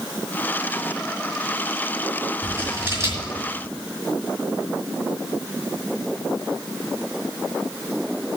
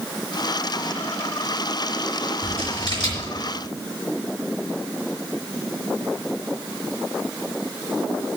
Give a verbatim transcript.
(no speech)